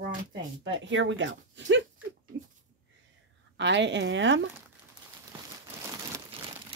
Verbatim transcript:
wrong thing, but here we go. I am